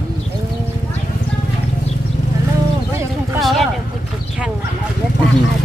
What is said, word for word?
Hello, bây giờ không có.